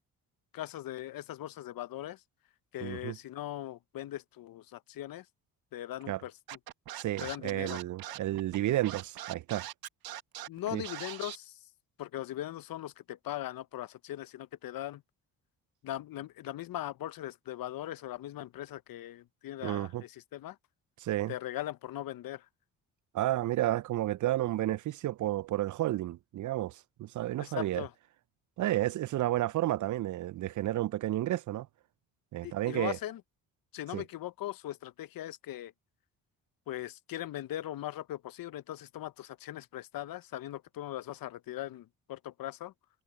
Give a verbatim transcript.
casas de estas bolsas de valores que Ujú, si no vendes tus acciones te dan un claro. per- Sí, te dan dinero. el, el dividendos. Ahí está. No Sí. dividendos, porque los dividendos son los que te pagan, ¿no? Por las acciones, sino que te dan la, la- la misma bolsa de, de valores o la misma empresa que tiene la- Ujú, el sistema, sí. te regalan por no vender. Ah, mira, es como que te dan un beneficio por, por el holding, digamos. No sabe, no sabía. Exacto. Eh, es, es una buena forma también de, de generar un pequeño ingreso, ¿no? Eh, Y, Está bien y lo que. hacen, si no me Sí. equivoco, su estrategia es que pues quieren vender lo más rápido posible, entonces toma tus acciones prestadas, sabiendo que tú no las vas a retirar en corto plazo,